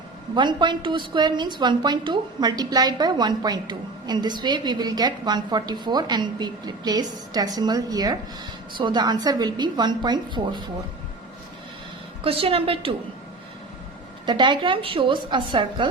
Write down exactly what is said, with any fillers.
one point two square means one point two multiplied by one point two. In this way we will get one hundred forty-four and we place decimal here. So the answer will be one point four four. Question number two. The diagram shows a circle